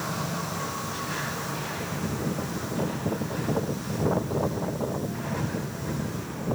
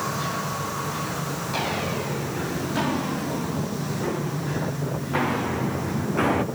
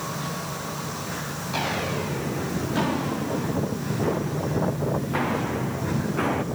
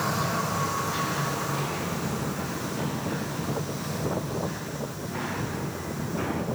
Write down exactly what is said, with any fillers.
(no speech)